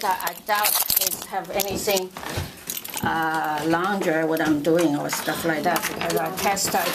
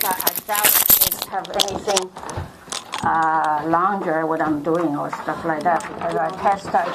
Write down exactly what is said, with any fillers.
So I don't have anything uh, longer what I'm doing or stuff like that because I test